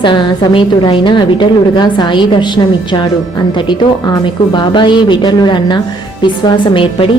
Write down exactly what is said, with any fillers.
సమేతుడైన విఠలుడుగా సాయి దర్శనమిచ్చాడు. అంతటితో ఆమెకు బాబాయే విఠలుడన్న విశ్వాసం ఏర్పడి